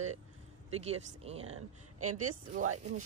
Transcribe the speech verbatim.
the gifts in. And this, like, let me